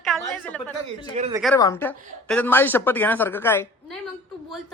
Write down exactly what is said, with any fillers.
काल नाही शपथ का घ्यायची गरज आहे का रे भामट्या? त्याच्यात माझी शपथ घेण्यासारखं काय नाही? मग तू बोल.